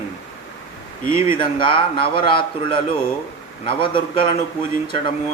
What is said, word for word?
ఈ విధంగా నవరాత్రులలో నవదుర్గలను పూజించడము